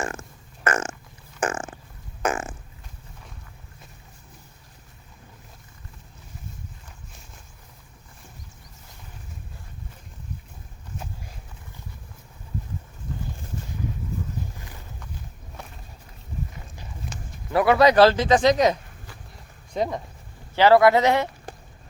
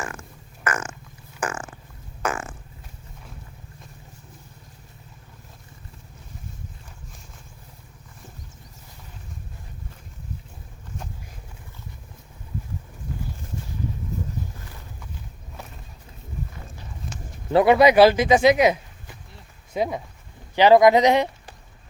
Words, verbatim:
નોકરભાઈ ગલટી તો છે કે છે ને ચારો કાઢે દે